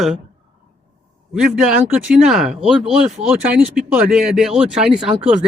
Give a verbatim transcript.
with the Uncle Cina, all, all, all Chinese people, they, they're all Chinese uncles.